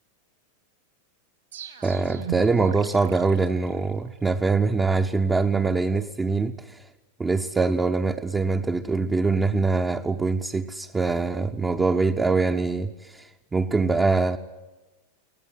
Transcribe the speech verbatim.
آه، بيتهيألي موضوع صعب أوي، لأنه إحنا فاهم إحنا عايشين بقالنا ملايين السنين، ولسه العلماء زي ما أنت بتقول بيقولوا إن إحنا صفر فاصلة ستة، فموضوع بعيد أوي يعني. ممكن بقى